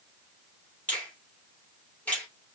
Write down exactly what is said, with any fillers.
(no speech)